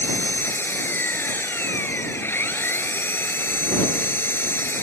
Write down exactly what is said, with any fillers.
(no speech)